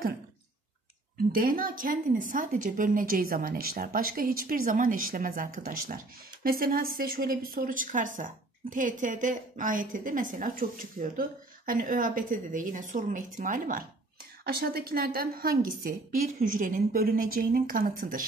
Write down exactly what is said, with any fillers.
Bakın, D N A kendini sadece bölüneceği zaman eşler. Başka hiçbir zaman eşlemez arkadaşlar. Mesela size şöyle bir soru çıkarsa, T T'de, A Y T'de mesela çok çıkıyordu. Hani Ö A B T'de de yine sorulma ihtimali var. Aşağıdakilerden hangisi bir hücrenin bölüneceğinin kanıtıdır?